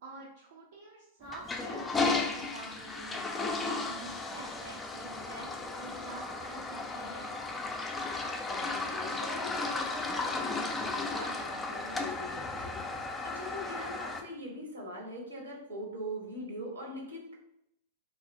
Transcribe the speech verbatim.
और छोटे और साफ सुथरा रखना बहुत जरूरी है। और कचरे को अलग अलग जगह रखना चाहिए, ताकि बीमारियां जल्दी फैल ना सके। अच्छा, तो मेरा आपसे ये भी सवाल है कि अगर फोटो, वीडियो और लिखित